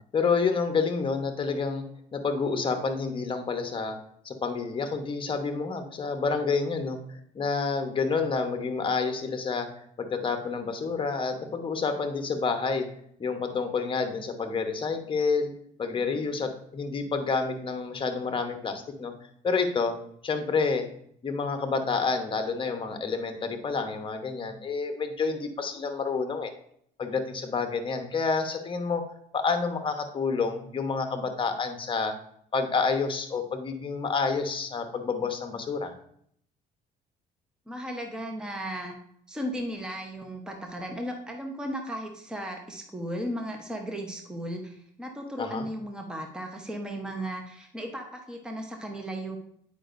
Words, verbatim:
Pero yun ang galing 'no, na talagang napag-uusapan hindi lang pala sa sa pamilya kundi sabi mo nga sa barangay niyo 'no, na gano'n na maging maayos sila sa pagtatapon ng basura at napag-uusapan din sa bahay yung patungkol nga dun sa pagre-recycle, pagre-reuse at hindi paggamit ng masyadong maraming plastic 'no. Pero ito, siyempre yung mga kabataan lalo na yung mga elementary pa lang, yung mga ganyan, eh, medyo hindi pa sila marunong, eh, pagdating sa bagay na 'yan. Kaya sa tingin mo paano makakatulong yung mga kabataan sa pag-aayos o pagiging maayos sa pagbabawas ng basura? Mahalaga na sundin nila yung patakaran. Alam alam ko na kahit sa school, mga sa grade school, natuturuan Uh-huh. na yung mga bata kasi may mga naipapakita na sa kanila yung